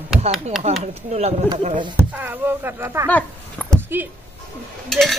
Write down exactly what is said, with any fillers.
लग रहा था, वो कर रहा था बस उसकी